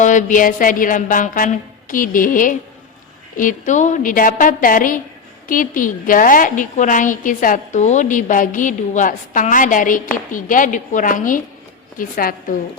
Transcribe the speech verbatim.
biasa dilambangkan Q D itu didapat dari Q tiga dikurangi Q satu dibagi dua, setengah dari Q tiga dikurangi Q satu.